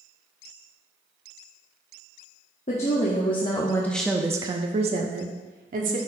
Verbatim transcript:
But Julia was not one to show this kind of resentment, and said